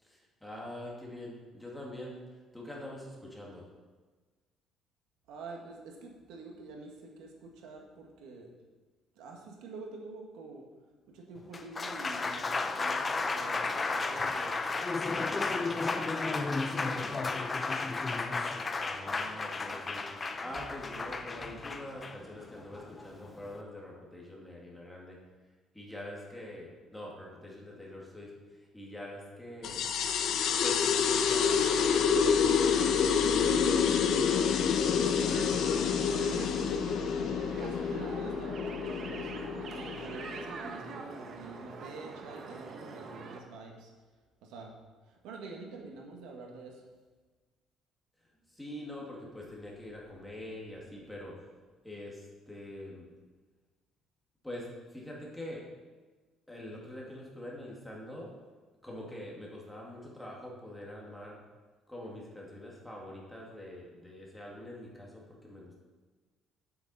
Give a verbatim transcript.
Ah, qué bien. Yo también. ¿Tú qué andabas escuchando? Ay, pues es que te digo que ya ni sé qué escuchar porque... Ah, sí, es que luego tengo como mucho tiempo libre y... Pues, Ah, pues yo, las últimas canciones que anduve escuchando fueron las de Reputation de Ariana Grande. Y ya ves que. No, Reputation de Taylor Swift. Y ya ves que. Pues casi nada, estoy como mucho con eso porque es como muy, muy fecha y tiene como las mismas vibes. O sea, bueno, que ya ni terminamos de hablar de eso. sí, no, porque pues tenía que ir a comer y así, pero. Este. Pues fíjate que el otro día que lo estuve analizando, como que me costaba mucho trabajo poder armar como mis canciones favoritas de, de ese álbum en mi caso, porque me gustó.